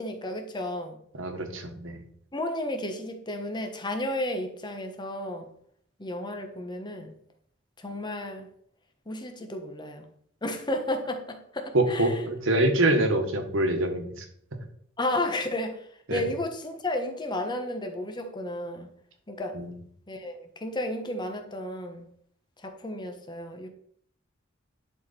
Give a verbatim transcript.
그러니까 그쵸. 아, 그렇죠. 네. 부모님이 계시기 때문에 자녀의 입장에서 이 영화를 보면은 정말 우실지도 몰라요. 보, 보, 제가 일주일 내로 그냥 볼 예정입니다. 아, 그래. 예, 네. 이거 진짜 인기 많았는데 모르셨구나. 그러니까, 음, 예, 굉장히 인기 많았던 작품이었어요.